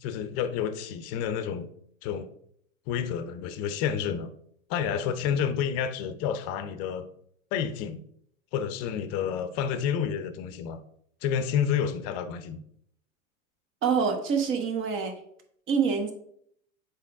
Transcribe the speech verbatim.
就是要有体型的那种这种规则的，有有限制呢？按理来说，签证不应该只调查你的背景或者是你的犯罪记录一类的东西吗？这跟薪资有什么太大关系吗？哦，这是因为一年